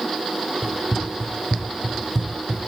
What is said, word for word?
(no speech)